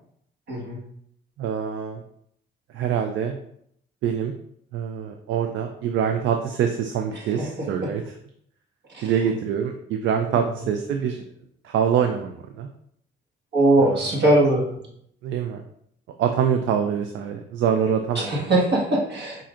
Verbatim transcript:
Eee, herhâlde benim, eee, orada İbrahim Tatlıses'i son bir kez söyleyerek dile getiriyorum. İbrahim Tatlıses'le bir tavla oynamam orada. O! Eee, Süper olur. değil mi? O atamıyor tavlayı vs. zarları atamıyor.